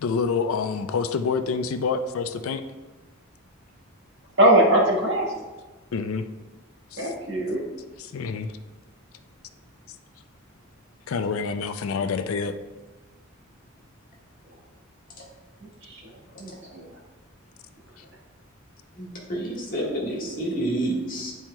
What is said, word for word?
The little um poster board things he bought for us to paint. Oh, like arts and crafts? Mm-hmm. That's cute. Mm-hmm. Kind of ran my mouth and now I gotta pay up. three seventy-six.